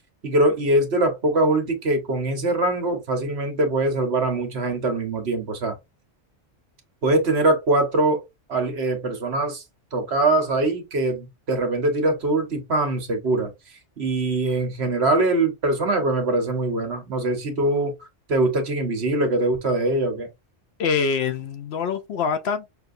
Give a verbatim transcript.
Y creo, y es de las pocas ultis que con ese rango fácilmente puede salvar a mucha gente al mismo tiempo. O sea, puedes tener a cuatro al- eh, personas tocadas ahí que de repente tiras tu ulti, ¡pam! Se cura. Y en general el personaje pues me parece muy bueno. No sé si tú te gusta Chica Invisible, qué te gusta de ella o qué. Eh, no lo jugaba tanto,